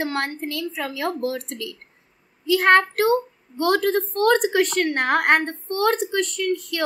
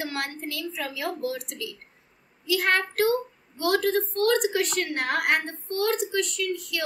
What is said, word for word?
the month name from your birth date. We have to go to the fourth question now, and the fourth question here